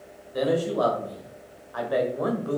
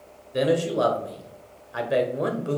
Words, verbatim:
Then as you love me, I beg one boon